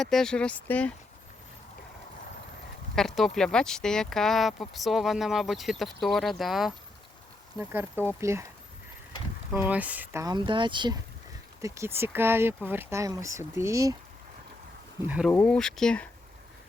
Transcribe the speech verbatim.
теж росте. Картопля, бачите, яка попсована, мабуть, фітофтора, да, на картоплі. Ось там дачі такі цікаві. Повертаємо сюди. Грушки.